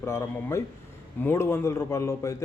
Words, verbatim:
ప్రారంభమై మూడు వందల రూపాయల లోపు అయితే